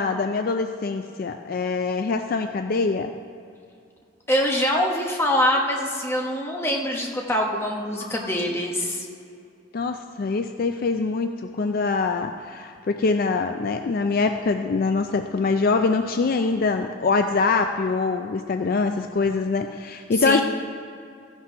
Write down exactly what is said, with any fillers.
da minha adolescência, é Reação em Cadeia? Eu já ouvi falar, mas assim, eu não, não lembro de escutar alguma música deles. Nossa, esse daí fez muito, quando a... Porque na, né, na minha época, na nossa época mais jovem, não tinha ainda o WhatsApp ou o Instagram, essas coisas, né? Então, Sim.